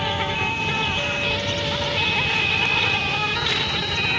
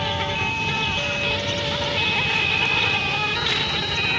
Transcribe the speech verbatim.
(no speech)